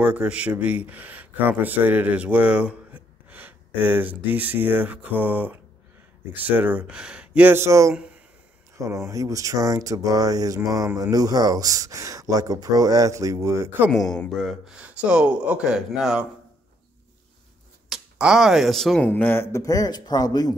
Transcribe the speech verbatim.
Workers should be compensated as well as D C F called, et cetera. Yeah, so hold on. He was trying to buy his mom a new house like a pro athlete would. Come on, bro. So, okay, now I assume that the parents probably